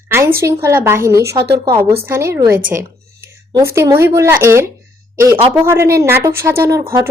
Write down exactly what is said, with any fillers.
আইন শৃঙ্খলা বাহিনী সতর্ক অবস্থানে রয়েছে। মুফতি মহিবুল্লাহ এর এই অপহরণের নাটক সাজানোর ঘটনা